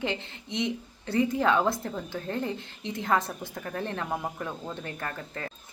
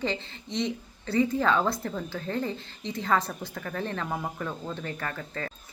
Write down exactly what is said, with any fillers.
ಈ ರೀತಿಯ ಅವಸ್ಥೆ ಬಂತು ಹೇಳಿ ಇತಿಹಾಸ ಪುಸ್ತಕದಲ್ಲಿ ನಮ್ಮ ಮಕ್ಕಳು ಓದಬೇಕಾಗತ್ತೆ.